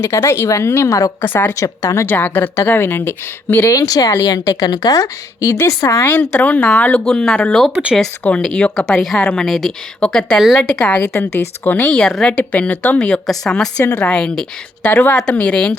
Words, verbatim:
కదా, ఇవన్నీ మరొక్కసారి చెప్తాను, జాగ్రత్తగా వినండి. మీరేం చేయాలి అంటే కనుక ఇది సాయంత్రం నాలుగున్నర లోపు చేసుకోండి. ఈ యొక్క పరిహారం అనేది ఒక తెల్లటి కాగితం తీసుకొని ఎర్రటి పెన్నుతో మీ యొక్క సమస్యను రాయండి. తరువాత మీరేం